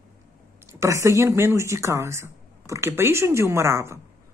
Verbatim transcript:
para sair menos de casa. Porque o país onde eu morava